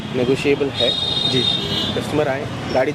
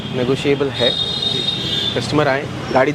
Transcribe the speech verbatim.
Negotiable है जी। Customer आए, गाड़ी